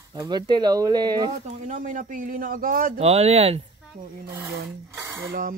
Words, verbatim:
Abertil, uli. Ah, tang ina, may napili na agad. Oh, ano yan? So, inong yun. Wala